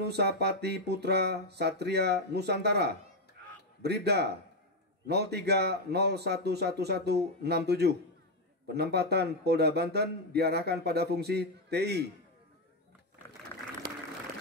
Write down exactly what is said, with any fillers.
Nusapati Putra Satria Nusantara, Bribda nol tiga nol satu satu satu enam tujuh. Penempatan Polda Banten diarahkan pada fungsi T I.